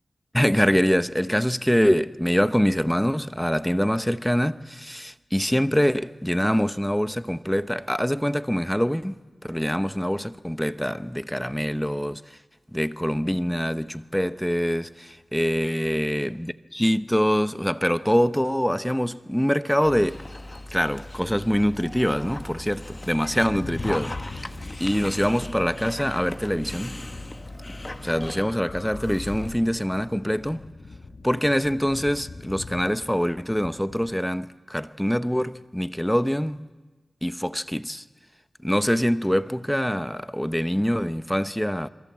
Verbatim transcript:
Garguerías. El caso es que me iba con mis hermanos a la tienda más cercana y siempre llenábamos una bolsa completa. Haz de cuenta como en Halloween, pero llenábamos una bolsa completa de caramelos, de colombinas, de chupetes, eh, de chitos, o sea, pero todo, todo, hacíamos un mercado de, claro, cosas muy nutritivas, ¿no? Por cierto, demasiado nutritivas. Y nos íbamos para la casa a ver televisión. O sea, nos íbamos a la casa a ver televisión un fin de semana completo, porque en ese entonces los canales favoritos de nosotros eran Cartoon Network, Nickelodeon y Fox Kids. No sé si en tu época o de niño, de infancia,